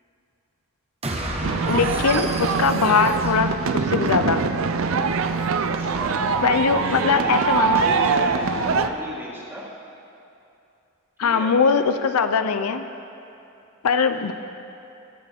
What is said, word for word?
लेकिन उसका भार थोड़ा उससे ज़्यादा वैल्यू, मतलब ऐसे मानो, हाँ मूल उसका ज़्यादा नहीं है पर